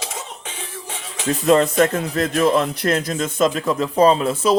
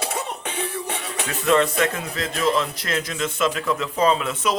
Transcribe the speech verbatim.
This is our second video on changing the subject of the formula. So